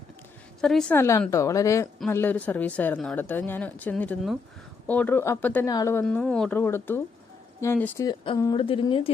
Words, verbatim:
Service നല്ലതാണ് കേട്ടോ, വളരെ നല്ലൊരു സർവീസായിരുന്നു അവിടുത്തെ. ഞാൻ ചെന്നിരുന്നു, ഓർഡർ അപ്പം തന്നെ ആൾ വന്നു, ഓർഡർ കൊടുത്തു. ഞാൻ ജസ്റ്റ് അങ്ങോട്ട് തിരിഞ്ഞ്